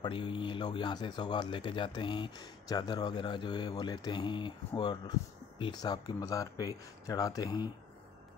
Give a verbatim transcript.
पड़ी हुई हैं। लोग यहाँ से सौगात लेके जाते हैं, चादर वगैरह जो है वो लेते हैं और पीर साहब की मज़ार पे चढ़ाते हैं।